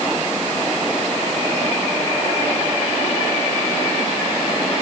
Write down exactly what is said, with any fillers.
(no speech)